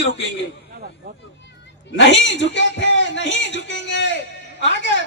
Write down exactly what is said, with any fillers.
रुकेंगे, नहीं झुके थे, नहीं झुकेंगे, आगे